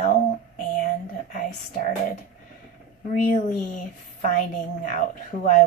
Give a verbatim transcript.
and I started really finding out who I